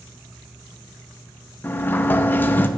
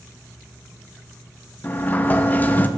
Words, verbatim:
(no speech)